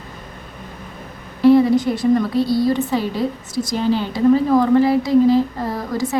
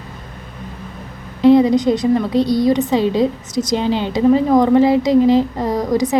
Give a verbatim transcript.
ഇനി അതിന് ശേഷം നമുക്ക് ഈ ഒരു സൈഡ് സ്റ്റിച്ച് ചെയ്യാനായിട്ട് നമ്മൾ നോർമലായിട്ട് ഇങ്ങനെ ഒരു സൈഡ്